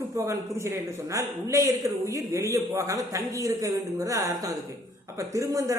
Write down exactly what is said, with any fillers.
போகன் புரிசலை என்று சொன்னால் உள்ளே இருக்கிற உயிர் வெளியே போகாம தங்கி இருக்க வேண்டும் அர்த்தம் அதுக்கு. அப்ப திருமந்திர